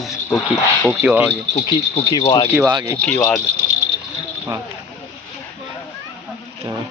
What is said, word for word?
Puki, Pukiwog. Puki, Pukiwog. Pukiwog. Pukiwog. Ah.